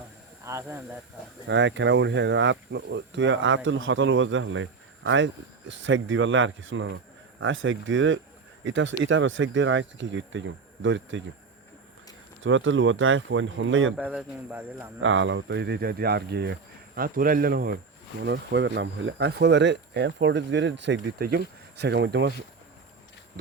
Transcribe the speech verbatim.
কেনা উঠে আত তুই আত হতল বলতে হলে আই চেক দিবলে আর কিছু না আই চেক দিয়ে এটা এটার চেক দিয়ে আই কি করতে গিয়ে দৌড়তে গিয়ে তোরা তো লোতে আই ফোন হন্দ আলাও তো এটা দিয়ে আর গিয়ে আর তোরা এলে না হল মনে ফোনের নাম হলে আই ফোবারে এ ফোর্টিস গিয়ে চেক দিতে গিয়ে সেখান মধ্যে